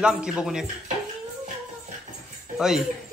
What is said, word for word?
लांब की बघून एक. अय